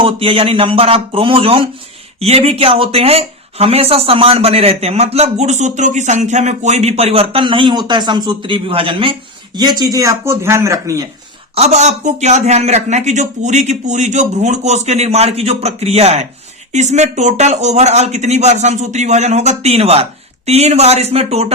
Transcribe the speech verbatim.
होती है, यानी नंबर ऑफ क्रोमोसोम, ये भी क्या होते हैं, हमेशा समान बने रहते हैं। मतलब गुणसूत्रों की संख्या में कोई भी परिवर्तन नहीं होता है समसूत्रीय विभाजन में। ये चीजें आपको ध्यान में रखनी है। अब आपको क्या ध्यान में रखना है कि जो पूरी की पूरी जो भ्रूण कोष के निर्माण की जो प्रक्रिया है, इसमें टोटल ओवरऑल कितनी बार समसूत्रीय विभाजन होगा, तीन बार। तीन बार इसमें टोटल